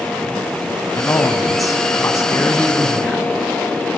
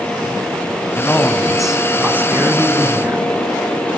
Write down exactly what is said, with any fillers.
And all posterity will hear.